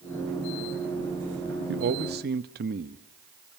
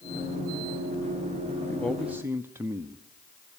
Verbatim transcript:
It always seemed to me